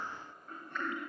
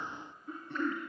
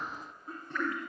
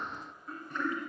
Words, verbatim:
(no speech)